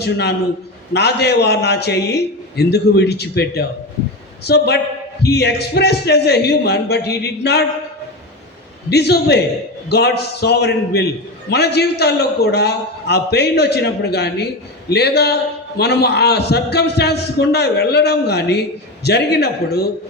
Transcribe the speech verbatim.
చున్నాను, నా దేవా నా చెయ్యి ఎందుకు విడిచిపెట్టావు. So but he expressed as a human, but he did not disobey God's sovereign will. మన జీవితాల్లో కూడా ఆ పెయిన్ వచ్చినప్పుడు కానీ లేదా మనము ఆ సర్కమ్స్టాన్స్ గుండా వెళ్ళడం కానీ జరిగినప్పుడు